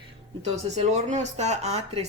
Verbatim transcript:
Entonces el horno está a trescientos